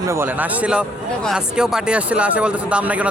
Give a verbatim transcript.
বলেন আসছিল আজকেও পার্টি আসছিল আসে বলতেছে দাম নাকি